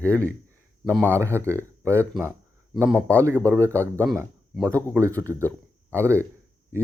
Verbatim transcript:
ಹೇಳಿ ನಮ್ಮ ಅರ್ಹತೆ, ಪ್ರಯತ್ನ, ನಮ್ಮ ಪಾಲಿಗೆ ಬರಬೇಕಾದ್ದನ್ನು ಮೊಟಕುಗೊಳಿಸುತ್ತಿದ್ದರು. ಆದರೆ